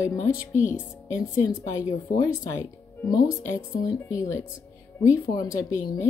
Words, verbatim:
much peace, and since by your foresight, most excellent Felix, reforms are being made